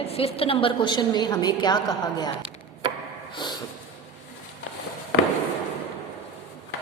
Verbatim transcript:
Fifth number question में हमें क्या कहा गया है?